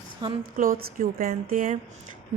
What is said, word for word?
हम क्लोथ्स क्यों पहनते हैं?